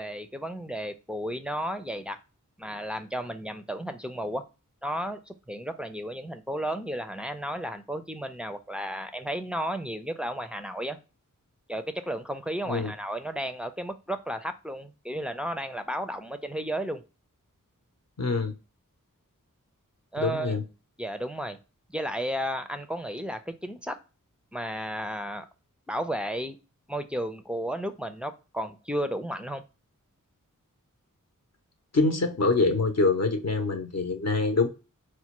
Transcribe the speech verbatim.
về cái vấn đề bụi nó dày đặc mà làm cho mình nhầm tưởng thành sương mù á, nó xuất hiện rất là nhiều ở những thành phố lớn như là hồi nãy anh nói là thành phố Hồ Chí Minh nào, hoặc là em thấy nó nhiều nhất là ở ngoài Hà Nội á. Trời, cái chất lượng không khí ở ngoài ừ. Hà Nội nó đang ở cái mức rất là thấp luôn, kiểu như là nó đang là báo động ở trên thế giới luôn. Ừ. Đúng ờ, nhiều. Dạ đúng rồi. Với lại anh có nghĩ là cái chính sách mà bảo vệ môi trường của nước mình nó còn chưa đủ mạnh không? Chính sách bảo vệ môi trường ở Việt Nam mình thì hiện nay đúng